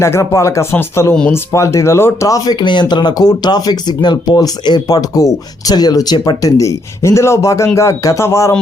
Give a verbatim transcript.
నగరపాలక సంస్థలు మున్సిపాలిటీలలో ట్రాఫిక్ నియంత్రణకు ట్రాఫిక్ సిగ్నల్ పోల్స్ ఏర్పాటుకు చర్యలు చేపట్టింది. ఇందులో భాగంగా గత వారం